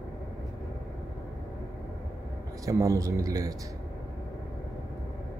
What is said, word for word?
Хотя маму замедляет.